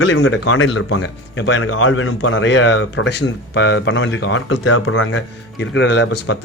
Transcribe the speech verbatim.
இவங்ககிட்ட காண்டாக்டில் இருப்பாங்க. இப்போ எனக்கு ஆள் வேணும்ப்பா, நிறைய ப்ரொடக்ஷன் ப பண்ண வேண்டியிருக்க ஆட்கள் தேவைப்படுறாங்க, இருக்கிற லேபர்ஸ் பத்து